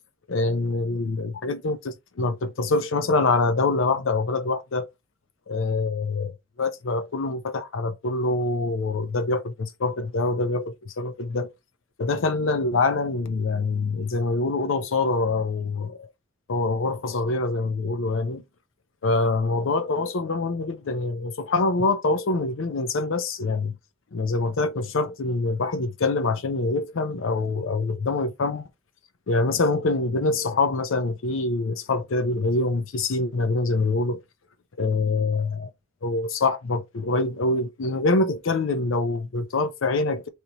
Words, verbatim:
لأن الحاجات دي متست- ما بتقتصرش مثلا على دولة واحدة أو بلد واحدة. آه، دلوقتي بقى كله منفتح على كله، ده بياخد من ثقافة ده وده بياخد من ثقافة ده، فده خلى العالم يعني زي ما بيقولوا أوضة وصالة، أو أو غرفة صغيرة زي ما بيقولوا يعني. فموضوع التواصل ده مهم جدا يعني، وسبحان الله التواصل مش بين الإنسان بس يعني. زي ما قلت لك مش شرط إن الواحد يتكلم عشان يفهم أو أو اللي قدامه يفهمه. يعني مثلا ممكن بين الصحاب مثلا، في أصحاب كده بيبقى ليهم في سين ما بينهم زي ما بيقولوا. آه، أو صاحبك قريب أوي من غير ما تتكلم، لو بتطرف في عينك